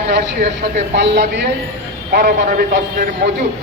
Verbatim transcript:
রাশিয়ার সাথে পাল্লা দিয়ে পারমাণবিক অস্ত্রের মজুদ